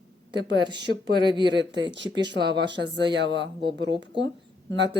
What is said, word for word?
Тепер, щоб перевірити, чи пішла ваша заява в обробку, натискаємо